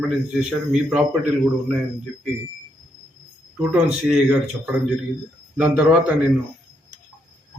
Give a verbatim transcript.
చేశారు, మీ ప్రాపర్టీలు కూడా ఉన్నాయని చెప్పి టూ టౌన్ సిఐ గారు చెప్పడం జరిగింది. దాని తర్వాత నేను